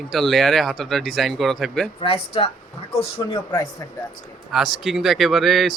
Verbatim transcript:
একটা লেয়ারে হাতাটা ডিজাইন করা থাকবে। প্রাইসটা আকর্ষণীয় প্রাইস থাকবে আজকে আজকে কিন্তু একেবারে